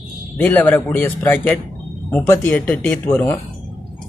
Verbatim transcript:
வீலில் வரக்கூடிய ஸ்ப்ராக்கெட் முப்பத்தி எட்டு டீத் வரும்.